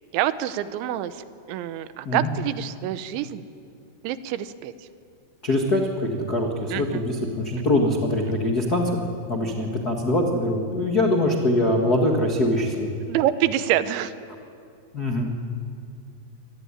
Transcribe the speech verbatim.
Я вот тут задумалась, м, а как ты Мгм. видишь свою жизнь лет через пять? Через пять какие-то короткие сроки. Мгм. Действительно, очень трудно смотреть на таких дистанциях. Обычно пятнадцать двадцать беру. Я думаю, что я молодой, красивый и счастливый. Давай пятьдесят. Мгм.